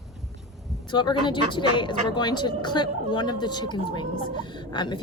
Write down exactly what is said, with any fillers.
So what we're going to do today is we're going to clip one of the chicken's wings. Um, if